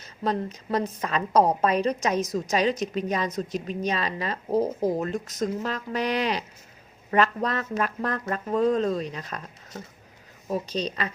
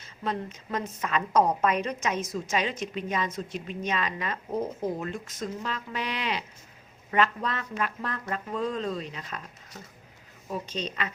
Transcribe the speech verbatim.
มันมันสารต่อไปด้วยใจสู่ใจด้วยจิตวิญญาณสู่จิตวิญญาณนะโอ้โหลึกซึ้งมากแม่รักมากรักมากรักเวอร์เลยนะคะโอเคอะ